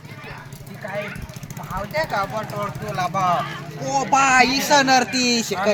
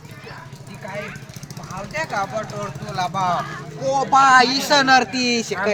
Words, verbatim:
काय भावत्या का बटोर तुला भाव ओ बाई सनरती